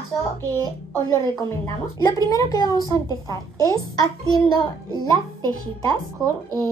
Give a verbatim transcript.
que os lo recomendamos. Lo primero que vamos a empezar es haciendo las cejitas con eh,